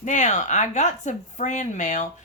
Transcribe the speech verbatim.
Now, I got some friend mail.